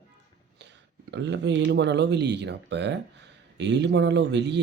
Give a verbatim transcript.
நல்ல பையன் ஏழு மணி அளவு வெளியே அப்போ ஏழு மணி அளவு வெளியே